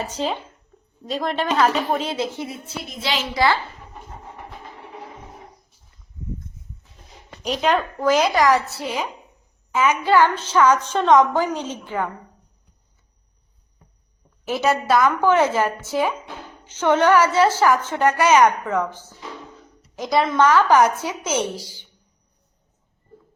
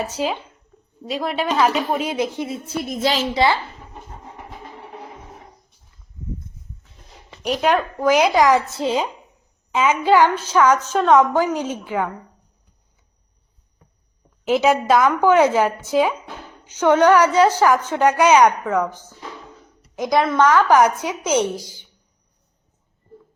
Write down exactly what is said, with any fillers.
আছে। দেখুন এটা আমি হাতে পরিয়ে দেখিয়ে দিচ্ছি ডিজাইনটা। এটার ওয়েট আছে এক গ্রাম সাতশো নব্বই মিলিগ্রাম। এটার দাম পড়ে যাচ্ছে ষোলো হাজার সাতশো টাকায় অ্যাপ্রক্স। এটার মাপ আছে তেইশ।